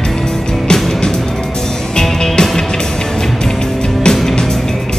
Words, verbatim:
(no speech)